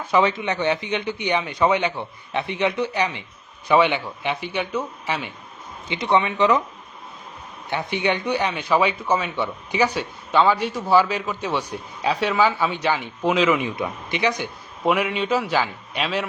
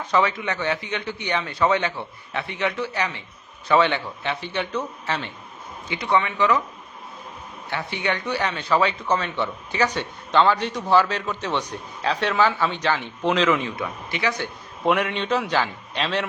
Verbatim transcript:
সবাই একটু লেখো এফ ইকুয়াল টু কি এম এ, সবাই লেখো F equal to M A, সবাই লেখো F equal to M A, একটু কমেন্ট করো F equal to M A, সবাই একটু কমেন্ট করো, ঠিক আছে। তো আমার যেহেতু ভর বের করতে বসে, এফ এর মান আমি জানি পনেরো নিউটন, ঠিক আছে, পনেরো নিউটন জানি, এম এর